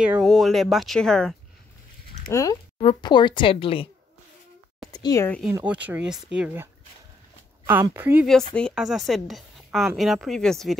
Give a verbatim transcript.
Here, hold the battery her. Hmm? Reportedly. Here in Ocho Rios area. Um, previously, as I said um, in a previous video,